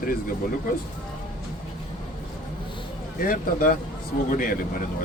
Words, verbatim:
Tris gabaliukus. Ir tada svogūnėlį marinuoti.